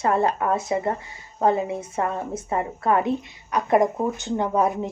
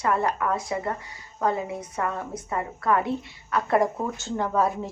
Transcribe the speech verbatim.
చాలా ఆశగా వాళ్ళని సాగిస్తారు. కానీ అక్కడ కూర్చున్న వారిని